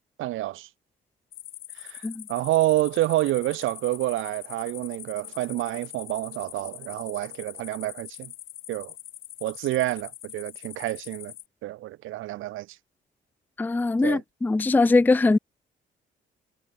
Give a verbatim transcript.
半个钥匙。然后最后有一个小哥过来，他用那个 Find My iPhone 帮我找到了，然后我还给了他两百块钱，就我自愿的，我觉得挺开心的，对，我就给他两百块钱。啊，那好，至少是一个很